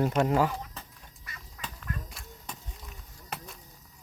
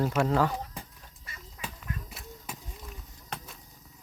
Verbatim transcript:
เพิ่นเนาะ